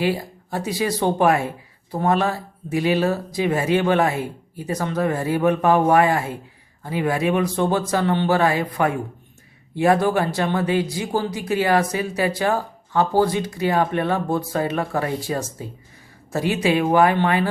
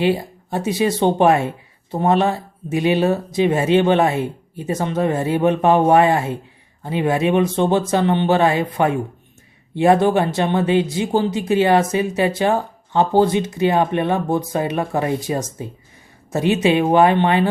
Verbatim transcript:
हे अतिशय सोपं आहे. तुम्हाला दिलेलं जे व्हेरिएबल आहे, इथे समजा व्हेरिएबल पहा वाय आहे आणि व्हेरिएबल सोबतचा नंबर आहे फाईव्ह. या दोघांच्यामध्ये जी कोणती क्रिया असेल त्याच्या अपोजिट क्रिया आपल्याला बोथ साईडला करायची असते. तर इथे वाय मायनस